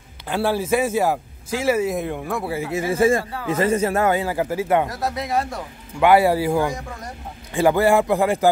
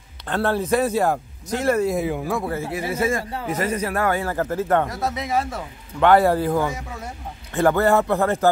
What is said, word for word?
¿Andan licencia? Sí, le dije yo. No, porque licencia, licencia se andaba ahí en la carterita. Yo también ando. Vaya, dijo. No hay problema. Y la voy a dejar pasar esta